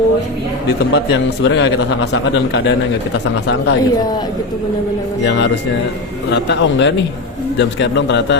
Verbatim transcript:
di tempat yang sebenarnya nggak kita sangka-sangka dan keadaan yang nggak kita sangka-sangka gitu. Iya gitu benar-benar. Yang harusnya ternyata oh enggak nih jam scare dong ternyata